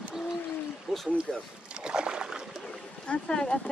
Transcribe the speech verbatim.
ও সমিতি আছে আচ্ছা আচ্ছা